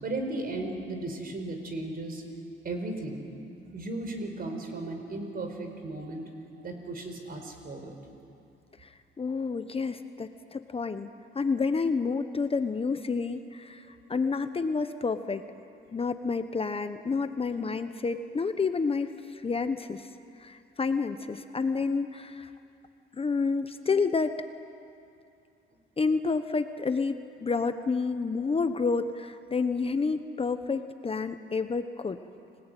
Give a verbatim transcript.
But in the end, the decision that changes everything usually comes from an imperfect moment that pushes us forward. Oh, yes, that's the point. And when I moved to the new city, uh, nothing was perfect. Not my plan, not my mindset, not even my finances. Finances. And then, mm, still, that imperfectly brought me more growth than any perfect plan ever could.